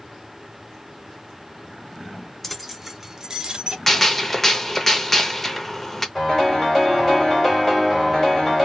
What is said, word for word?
(no speech)